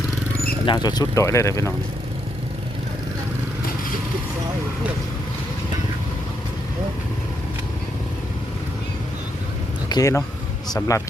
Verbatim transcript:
ย่างจดชุดดอยเลยเลยพี่น้องโอเคเนาะสำหรับ